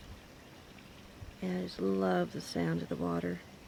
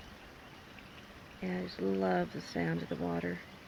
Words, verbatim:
Yeah, I just love the sound of the water.